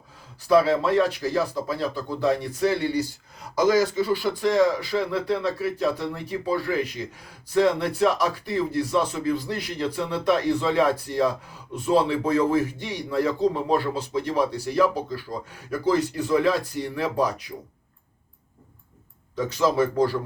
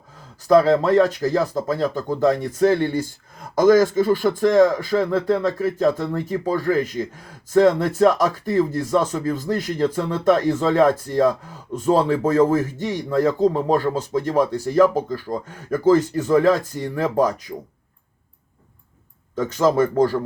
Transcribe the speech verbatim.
Стара маячка, ясно, понятно, куди вони целились. Але я скажу, що це ще не те накриття, це не ті пожежі, це не ця активність засобів знищення, це не та ізоляція зони бойових дій, на яку ми можемо сподіватися. Я поки що якоїсь ізоляції не бачу. Так само, як можемо